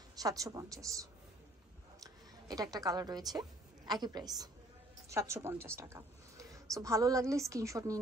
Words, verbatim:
সাতশো পঞ্চাশ। এটা একটা কালার রয়েছে, একই প্রাইস সাতশো পঞ্চাশ টাকা। সো ভালো লাগলে স্ক্রিনশট নিয়ে